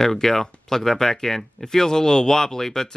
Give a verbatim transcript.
There we go. Plug that back in. It feels a little wobbly, but